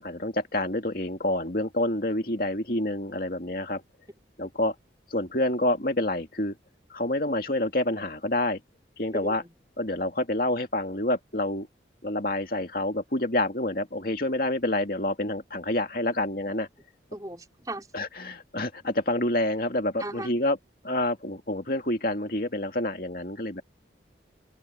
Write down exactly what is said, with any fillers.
อาจจะต้องจัดการด้วยตัวเองก่อนเบื้องต้นด้วยวิธีใดวิธีหนึ่งอะไรแบบเนี้ยครับแล้วก็ส่วนเพื่อนก็ไม่เป็นไรคือเขาไม่ต้องมาช่วยเราแก้ปัญหาก็ได้เพียงแต่ว่าเออเดี๋ยวเราค่อยไปเล่าให้ฟังหรือแบบเราเราระบายใส่เขาแบบพูดหยาบๆก็เหมือนแบบโอเคช่วยไม่ได้ไม่เป็นไรเดี๋ยวรอเป็นถังถังขยะให้แล้วกันอย่างนั้นน่ะ โอ้โฮค่ะอาจจะฟังดูแรงครับแต่แบบว่าอะฮะบางทีก็อ่าผมผมกับเพื่อนคุยกันบางทีก็เป็นลักษณะอย่างนั้นก็เลยแบบ